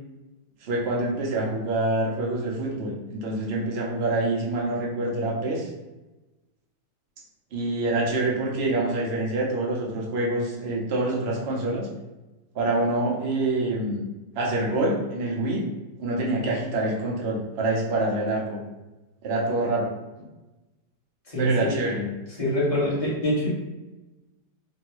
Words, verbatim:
fue cuando empecé a jugar juegos de fútbol. Entonces yo empecé a jugar ahí, si mal no recuerdo, era PES. Y era chévere porque, digamos, a diferencia de todos los otros juegos, eh, todas las otras consolas, para uno eh, hacer gol en el Wii, uno tenía que agitar el control para dispararle al arco. Era todo raro, Sí, pero era sí, chévere. sí recuerdo. De, de hecho,